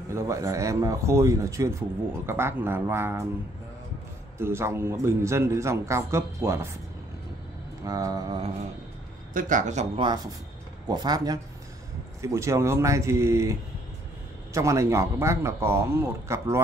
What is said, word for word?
Do vậy là em Khôi là chuyên phục vụ các bác là loa từ dòng bình dân đến dòng cao cấp của à, tất cả các dòng loa của Pháp nhé. Thì buổi chiều ngày hôm nay thì trong màn hình nhỏ các bác là có một cặp loa